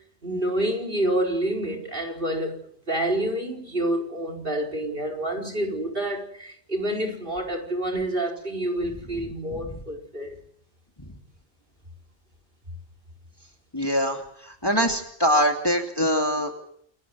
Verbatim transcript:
knowing your limit and val- valuing your own well-being. And once you do that, even if not everyone is happy, you will feel more fulfilled. Yeah, and I started. Uh,